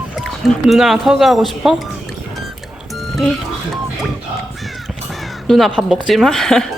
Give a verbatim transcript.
누나랑 터그 하고 싶어? 응. 누나 밥 먹지 마.